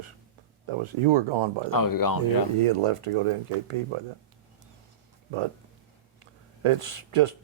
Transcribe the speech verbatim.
That was, you were gone by then. I was gone, he, yeah. He had left to go to N K P by then. But it's just